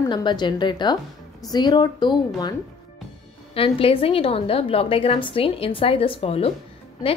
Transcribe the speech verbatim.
number generator zero two one and placing it on the block diagram screen inside this for loop.